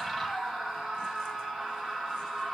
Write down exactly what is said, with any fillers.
(no speech)